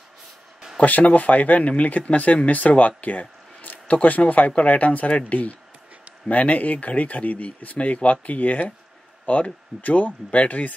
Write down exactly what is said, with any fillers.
Question number five है, निम्नलिखित में से मिश्र वाक्य है। तो क्वेश्चन नंबर फाइव का राइट आंसर है डी, मैंने एक घड़ी खरीदी। इसमें एक वाक्य ये है और जो बैटरी से